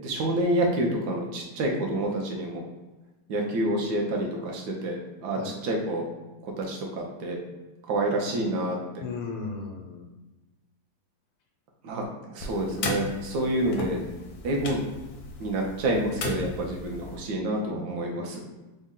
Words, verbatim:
で少年野球とかのちっちゃい子供たちにも野球を教えたりとかしてて、ああちっちゃい子子たちとかって可愛らしいなって、うん、まあそうですね、そういうのでエゴになっちゃいますけど、やっぱ自分が欲しいなと思います。